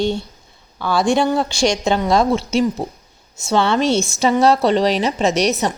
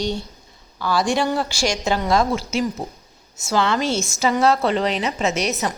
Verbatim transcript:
ఆదిరంగ క్షేత్రంగా గుర్తింపు. స్వామి ఇష్టంగా కొలువైన ప్రదేశం.